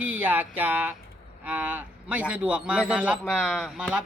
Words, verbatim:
ที่อยากจะไม่สะดวกมามารับมามารับ